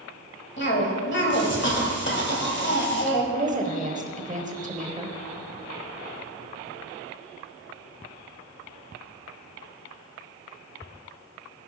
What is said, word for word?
What is advanced advancing tobacco?